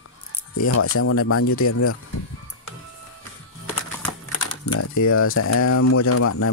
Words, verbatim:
Thì hỏi xem con này bao nhiêu tiền được. Đấy, thì sẽ mua cho các bạn này